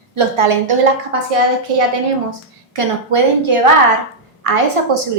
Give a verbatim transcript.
los talentos y las capacidades que ya tenemos que nos pueden llevar a esa posibilidad